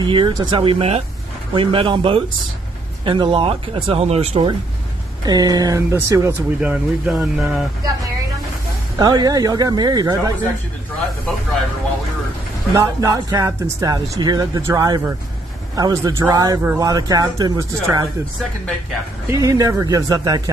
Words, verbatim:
years. That's how we met. We met on boats in the lock. That's a whole nother story. And let's see, what else have we done? We've done. Uh, we got married on this boat. Oh yeah, y'all got married right Joe back was then. Actually the, dri the boat driver while we were. Not not captain status. You hear that? The driver. I was the driver oh, while the captain was distracted. Yeah, like second mate captain. He, he never gives up that captain.